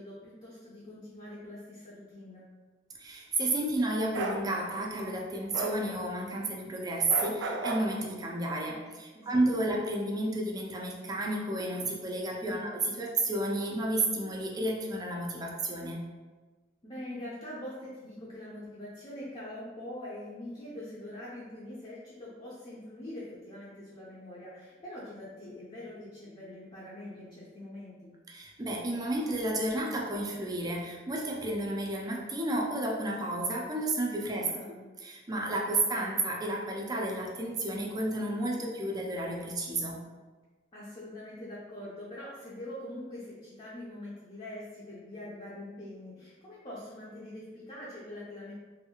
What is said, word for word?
piuttosto di continuare con la stessa routine? Se senti noia prolungata, calo d'attenzione o mancanza di progressi, è il momento di cambiare. Quando Esatto. l'apprendimento diventa meccanico e non si collega più a nuove situazioni, nuovi stimoli riattivano la motivazione. Beh, in realtà a volte ti dico che la motivazione cala un po' e mi chiedo se l'orario in cui mi esercito possa influire effettivamente sulla memoria. Però chiedo a te, è vero che il cervello impara meglio in certi momenti? Beh, il momento della giornata può influire. Molti apprendono meglio al mattino o dopo una pausa, quando sono più Ah. freschi. Ma la costanza e la qualità dell'attenzione contano molto più dell'orario preciso. Assolutamente d'accordo, però se devo comunque esercitarmi in momenti diversi per via di vari impegni, come posso mantenere efficace quella che è la